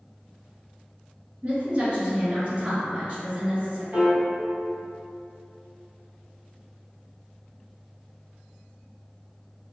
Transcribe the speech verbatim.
Myth conjecture today not to talk much was unnecessary.